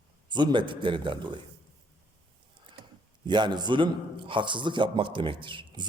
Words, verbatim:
Zulmettiklerinden dolayı. Yani zulüm haksızlık yapmak demektir.